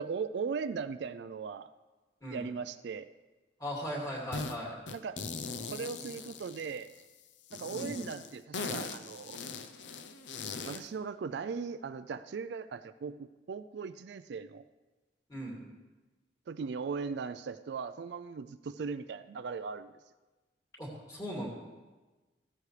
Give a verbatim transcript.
お応援団みたいなのはやりまして、うん、あ、はいはいはいはい。なんかそれをすることで、なんか応援団って確かあの私の学校大あのじゃあ中学あじゃあ高校高校いちねん生の時に応援団した人はそのままもうずっとするみたいな流れがあるんですよ。あ、そうなの。